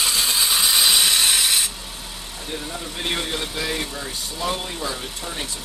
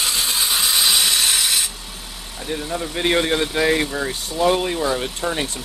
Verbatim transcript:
I did another video the other day very slowly where I was turning some